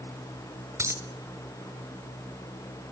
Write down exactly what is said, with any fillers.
(no speech)